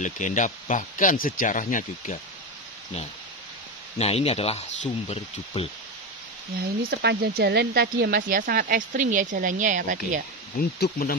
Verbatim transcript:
legenda bahkan sejarahnya juga. Nah, nah ini adalah sumber Jubel. Ya ini sepanjang jalan tadi ya Mas ya, sangat ekstrim ya jalannya ya. Oke. Tadi ya. Untuk menemukan